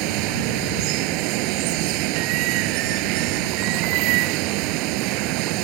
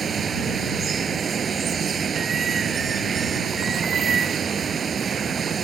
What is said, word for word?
(no speech)